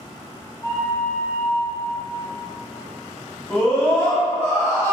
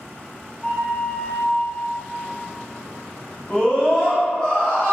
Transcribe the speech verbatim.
Oh!